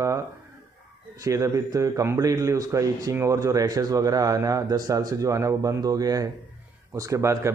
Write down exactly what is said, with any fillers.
शेदापित completely उसका etching और जो रैशेस वगैरह आना दस साल से जो आना वो बंद हो गया है। उसके बाद